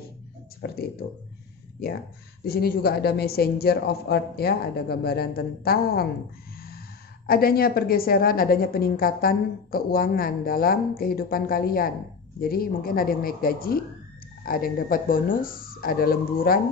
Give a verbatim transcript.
seperti itu ya. Di sini juga ada Messenger of Earth ya, ada gambaran tentang adanya pergeseran, adanya peningkatan keuangan dalam kehidupan kalian. Jadi mungkin ada yang naik gaji, ada yang dapat bonus, ada lemburan,